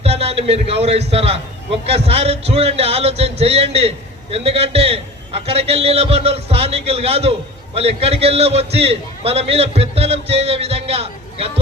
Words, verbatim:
విధానాన్ని మీరు గౌరవిస్తారా? ఒక్కసారి చూడండి, ఆలోచన చేయండి. ఎందుకంటే అక్కడికి వెళ్ళి నిలబడిన స్థానికులు కాదు, వాళ్ళు ఎక్కడికి వెళ్ళి వచ్చి మన మీద పెత్తనం చేసే విధంగా